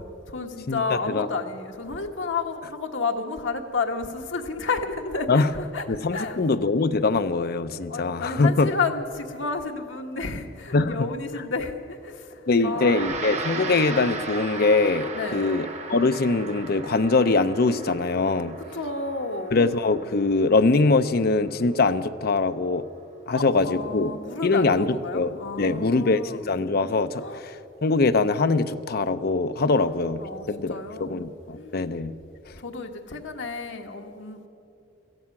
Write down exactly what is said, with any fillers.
전 진짜 진짜 아무것도 대단. 아니에요. 저 삼십 분 하고 하고도 와 너무 잘했다 이러면서 스스로 칭찬했는데 근데 삼십 분도 너무 대단한 거예요, 진짜. 아니 한 시간씩 주문하시는 분인데 어머니신데 근데 이제 아 이게 천국의 계단이 좋은 게 네. 그 어르신분들 관절이 안 좋으시잖아요. 그쵸. 그래서 그 러닝머신은 진짜 안 좋다라고 하셔 아 가지고 무릎에 뛰는 게 안 안 좋은 건가요? 좋대요. 네, 무릎에 아 진짜 안 좋아서 천 천국의 계단을 하는 게 좋다라고 하더라고요, 아 팬들한테 진짜요? 들어보니까. 네네. 저도 이제 최근에 어 음